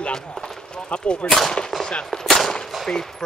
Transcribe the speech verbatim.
lang, hop over lang sa paper.